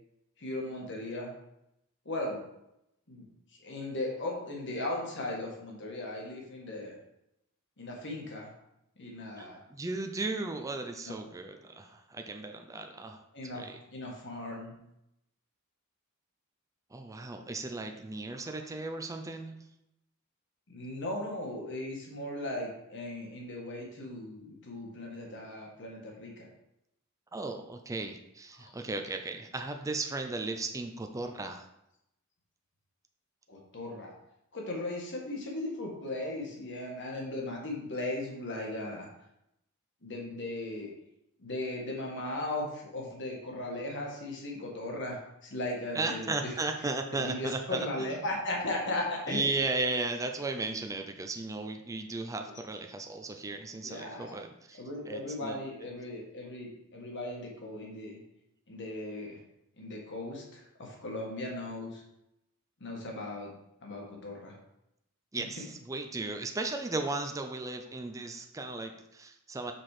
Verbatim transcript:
Pure Monteria. Well, in the op- in the outside of Monteria, I live in the in a finca in a You do? Oh, that is so good. Uh, I can bet on that. Ah, that's in a great. in a farm. Oh wow. Is it like near Serete or something? No, no, it's more like uh, in the way to to Planeta Planeta Rica. Oh, okay. Okay, okay, okay. I have this friend that lives in Cotorra. Cotorra. Cotorra is a, it's a beautiful place, yeah, and an emblematic place like uh, the the the the mama of of the corralejas is in Cotorra. It's like uh, the, the the biggest corraleja. Yeah, yeah, yeah. That's why I mentioned it because you know we, we do have Corralejas also here in Sincelejo, Yeah, but every it's not. everybody every every everybody in the co in the in the in the coast of Colombia knows knows about about Cotorra. Yes, we do. Especially the ones that we live in this kind of like some